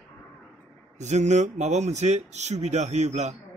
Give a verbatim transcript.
जोंनो माबा मोनसे सुबिदा होयोब्ला